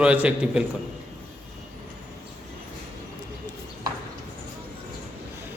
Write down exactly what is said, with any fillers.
রয়েছে একটি ফেল করুন।